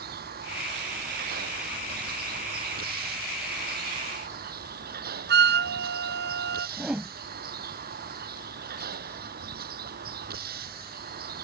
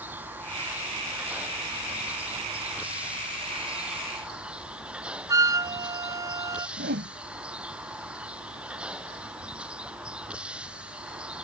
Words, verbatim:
mm